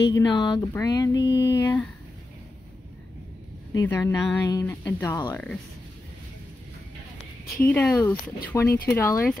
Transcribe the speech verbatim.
Eggnog brandy. These are nine dollars. Tito's, twenty-two dollars.